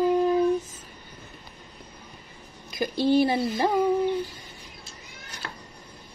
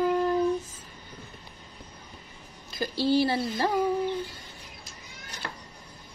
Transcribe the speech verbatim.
Guys, kainan lang.